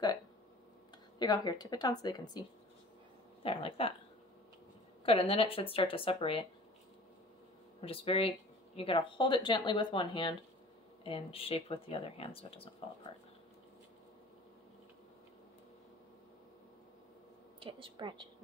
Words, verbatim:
Good. There you go. Here, tip it down so they can see. There, like that. Good, and then it should start to separate. I'm just very, you gotta hold it gently with one hand and shape with the other hand so it doesn't fall apart. Okay, this branch.